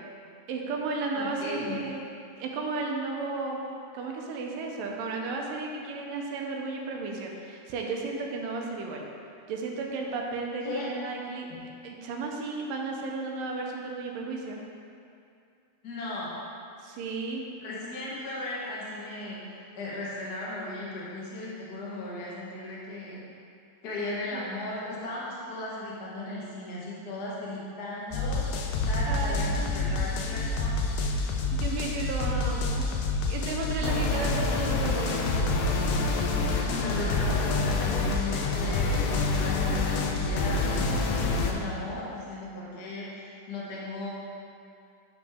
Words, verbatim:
Es como en la nueva serie, es como el nuevo, ¿cómo es que se le dice eso? Como la nueva serie que quieren hacer de Orgullo y Prejuicio. O sea, yo siento que no va a ser igual. Yo siento que el papel de Keira Knightley, chama así, van a hacer una nueva versión de Orgullo y Prejuicio. No. Sí. Recién fue a ver, así que eh, reestrenaron Orgullo y Prejuicio y te juro que me volví a sentir de que creía en el amor. Estábamos todas gritando en el cine, así todas gritando. Cada yo creo que lo amo. Este fue la vida. No tengo